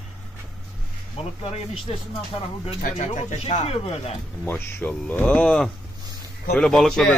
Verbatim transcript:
Balıkları eniştesinden tarafı gönderiyor, o çekiyor böyle. Maşallah. Böyle balıkla beraber.